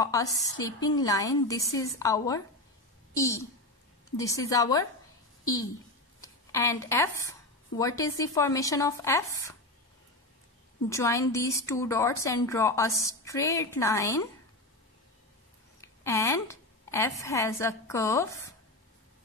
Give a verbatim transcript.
a sleeping lion. This is our E. This is our E. And F, what is the formation of F? Join these two dots and draw a straight line, and F has a curve